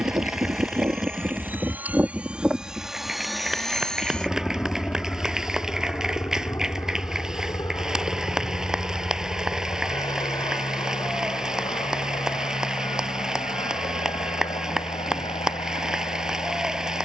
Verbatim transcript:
(no speech)